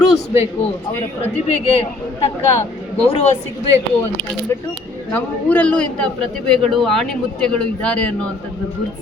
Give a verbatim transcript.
ಗೌರವಿಸಬೇಕು, ಅವರ ಪ್ರತಿಭೆಗೆ ತಕ್ಕ ಗೌರವ ಸಿಗಬೇಕು ಅಂತ ಅಂದ್ಬಿಟ್ಟು ನಮ್ಮ ಊರಲ್ಲೂ ಇಂಥ ಪ್ರತಿಭೆಗಳು ಆಣಿಮುತ್ಯಗಳು ಇದ್ದಾರೆ ಅನ್ನೋವಂಥದ್ದು ಗುರುತಿಸಿ